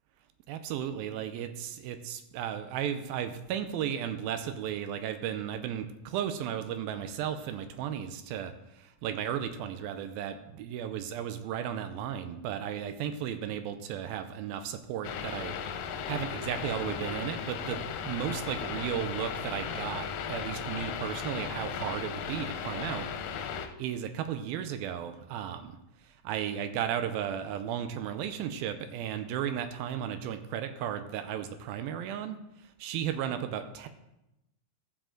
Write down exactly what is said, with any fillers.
Absolutely. Like it's it's uh, I've I've thankfully and blessedly, like I've been I've been close when I was living by myself in my twenties to like my early twenties rather, that yeah, I was I was right on that line, but I, I thankfully have been able to have enough support that I haven't exactly all the way been in it, but the most like real look that I got, at least me personally, at how hard it would be to climb out is a couple years ago. Um, I, I got out of a, a long-term relationship, and during that time on a joint credit card that I was the primary on, she had run up about ten,